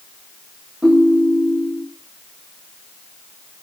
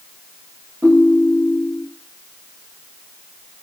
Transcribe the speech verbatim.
(no speech)